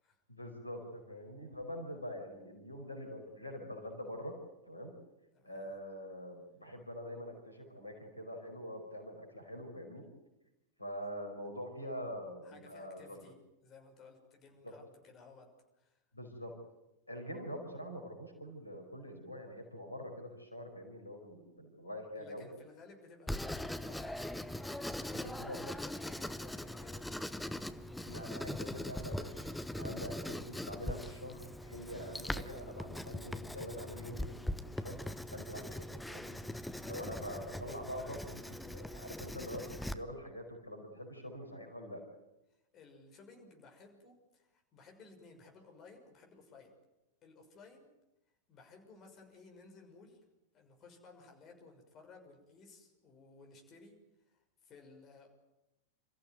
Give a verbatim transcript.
بالضبط فاهمني، فبانزل بقى يعني اليوم ده اللي بيبقى في الغالب باتغدى بره تمام. آه بحب انا دايما اكتشف اماكن كده حلوه وبتعمل اكل حلو فاهمني، فالموضوع فيها حاجه فيها بيبقى اكتيفيتي لطيف. زي ما انت قلت، جيمنج هاب كده اهوت. بالظبط. الجيم ده بصراحه ما بروحوش كل كل اسبوع، يعني هي بتبقى مره كده في الشهر فاهمني، اللي هو في الوقت يعني لكن في دوت. الغالب بتبقى متابع حتى لو مش يعني على وقت اللي هو السوشيال ميديا او كده، لا انا بحب ان انا دايما انزل فاهم اتمشى فاهمني. آه والعب كده فاهم اجرب الحاجات والكلام ده. بتحب الشغل صحيح ولا لا؟ الشوبينج بحبه. بحب الاثنين، بحب الاونلاين وبحب الاوفلاين. الاوفلاين بحبه مثلا ايه، ننزل مول، نخش بقى المحلات ونتفرج ونقيس ونشتري. في ال